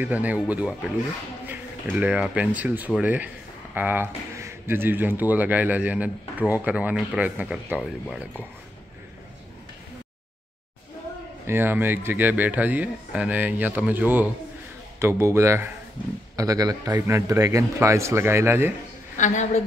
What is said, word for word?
અને એવું બધું આપેલું છે. એટલે આ પેન્સિલ્સ વડે આ જે જીવજંતુઓ લગાવેલા છે એને ડ્રો કરવાનો પ્રયત્ન કરતા હોય છે બાળકો. અહીંયા અમે એક જગ્યાએ બેઠા છીએ અને અહીંયા તમે જુઓ તો બહુ બધા અલગ અલગ ટાઈપના ડ્રેગન ફ્લાયસ લગાવેલા છે.